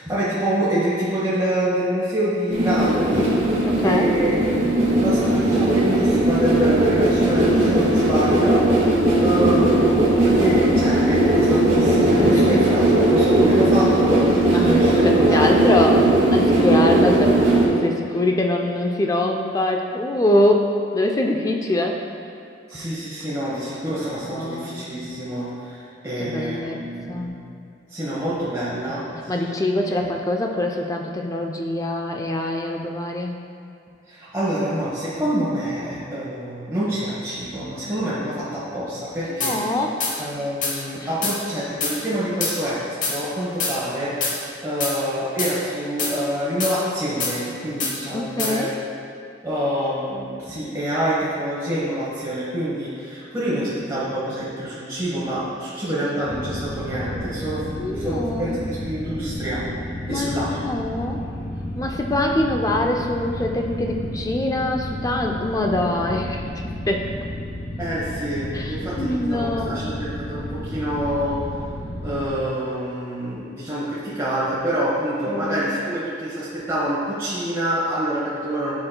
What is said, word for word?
Vabbè, tipo, un- è tipo del, del museo di Napoli, Ok. una statua bellissima del, del Rinascimento di Spagna, eh, perché cioè, è tantissimo, non so che fatto, non so come l'ho fatto. Ma più che altro assicurarla per essere sicuri che non, non si rompa. Uh, deve essere difficile. Sì, sì, sì, no, di sicuro sarà stato difficilissimo. Che bellezza. Ehm, sì, no, molto bella. Ma di cibo c'era qualcosa oppure soltanto tecnologia, A I e robe varie? Allora, no, secondo me eh, non c'era cibo, ma secondo me l'hanno fatta apposta perché No. ehm, a pro- cioè, tipo, il tema di questo Expo, a quanto pare, eh, era su eh, l'innovazione, quindi diciamo Ok. pure ehm, sì, A I, tecnologia e innovazione, quindi pure io mi aspettavo qualcosa di più sul cibo, ma sul cibo in realtà non c'è stato niente, sono, sono No. focalizzati sull'industria e Ma sull'acqua. no. Ma si può anche innovare su- sulle tecniche di cucina, su tanto. Ma dai. Eh sì, infatti diciamo questa No. scelta è stata un pochino, ehm, diciamo, criticata, però appunto magari siccome tutti si aspettavano cucina, allora capito loro